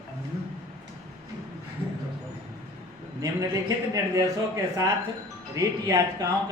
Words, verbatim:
निम्नलिखित निर्देशों के साथ रीट याचिकाओं